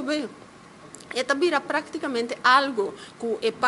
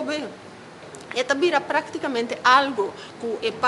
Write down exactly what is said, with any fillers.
È praticamente algo che è